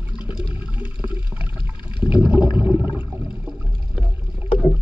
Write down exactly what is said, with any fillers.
(no speech)